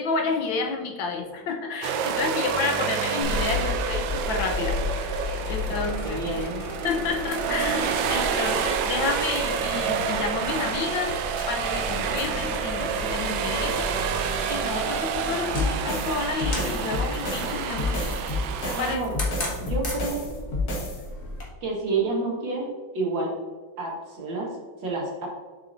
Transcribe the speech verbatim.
Tengo varias ideas en mi cabeza. Entonces que yo para ponerme mis ideas estoy súper rápida. Entonces, bien. Entonces, déjame y llamo a mis amigas para que me comenten si me interesa. Y no, sola y hago mis cosas. Bueno, yo creo que si ellas no quieren, igual se las, se las